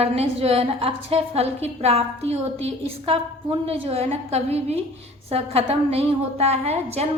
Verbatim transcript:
करने से जो है ना अक्षय फल की प्राप्ति होती है। इसका पुण्य जो है ना कभी भी ख़त्म नहीं होता है। जन्म